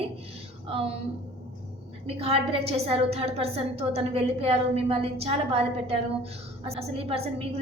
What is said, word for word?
మీకు heart break చేశారు, third పర్సన్తో తను వెళ్ళిపోయారు, మిమ్మల్ని చాలా బాధ పెట్టారు, అసలు ఈ పర్సన్ మీ